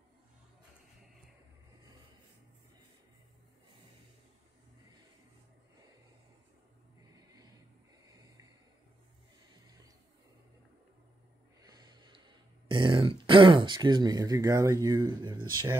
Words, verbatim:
And excuse me, if you gotta use if the shaft